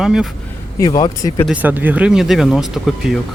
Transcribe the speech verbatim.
і в акції п'ятдесят дві гривні дев'яносто копійок.